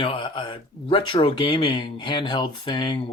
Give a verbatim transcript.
you know, a, a retro gaming handheld thing